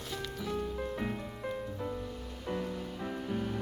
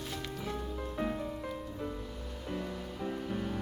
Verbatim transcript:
(no speech)